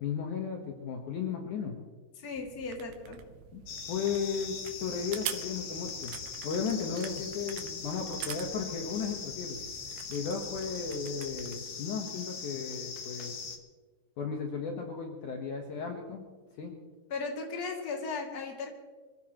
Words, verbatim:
mismo género, tipo masculino y masculino. Sí, sí, exacto. Pues sobrevivir hasta el día de nuestra muerte. Obviamente no voy a decir que vamos a procrear porque una es imposible. Y dos, pues, no, siento que, pues, por mi sexualidad tampoco entraría a ese ámbito, ¿sí? Pero tú crees que, o sea, habitar